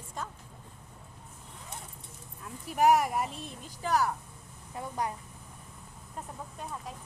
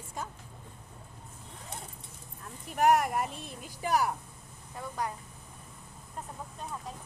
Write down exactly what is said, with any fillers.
का आमची बाग आली मिष्ट बघ बाळा कसं बघतोय हा काय